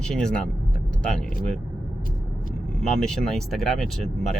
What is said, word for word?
się nie znamy, tak totalnie. Jakby mamy się na Instagramie, czy Maria